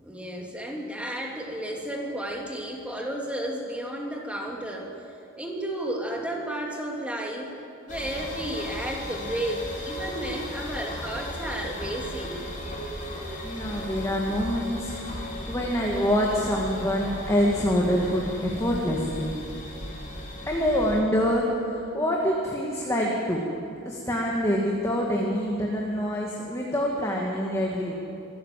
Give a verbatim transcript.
Yes, and that lesson quietly follows us beyond the counter into other parts of life where we act brave even when our hearts are racing. Yeah, there are moments when I watch someone else order food effortlessly, and I wonder what it feels like to stand there without any internal noise, without planning ahead.